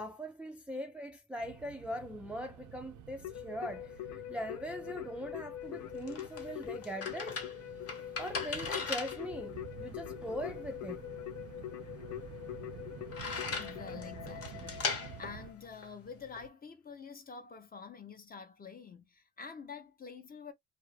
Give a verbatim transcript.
Offer feels safe. It's like a, your humor becomes this shared language. You don't have to be think. So will they get this or will they judge me? You just go it with it. Well, exactly. And uh, with the right people, you stop performing, you start playing. And that playful